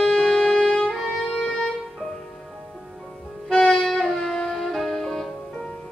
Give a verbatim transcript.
(no speech)